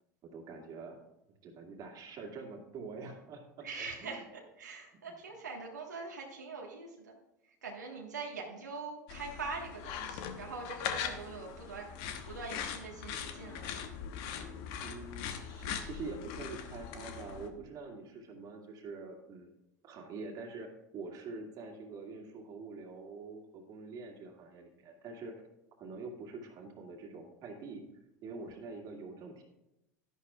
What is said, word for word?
我都感觉真的你咋事儿这么多呀？那听起来你的工作还挺有意思的，感觉你在研究开发这个东西，然后这个过程中有不断不断有新的信息进来。嗯，其实也不算是开发吧，我不知道你是什么，就是嗯行业，但是我是在这个运输和物流和供应链这个行业里面，但是可能又不是传统的这种快递，因为我是在一个邮政体。